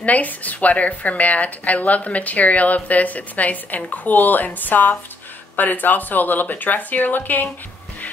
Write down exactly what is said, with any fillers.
Nice sweater for Matt. I love the material of this. It's nice and cool and soft, but it's also a little bit dressier looking.